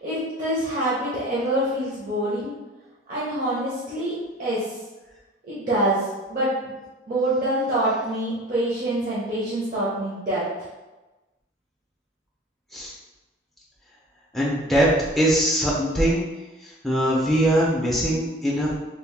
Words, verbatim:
If this habit ever feels boring, and honestly, yes, it does. But boredom taught me patience, and patience taught me depth. And depth is something uh, we are missing in a